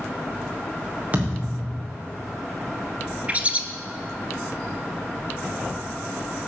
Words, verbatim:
(no speech)